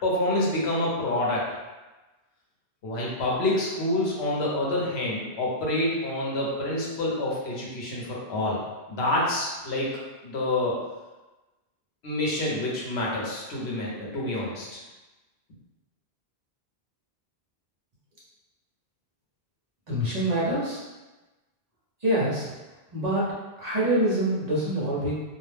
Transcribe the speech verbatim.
performance become a product, while public schools, on the other hand, operate on the principle of education for all. That's like the mission which matters, to be ma- to be honest. The mission matters? Yes, but idealism doesn't always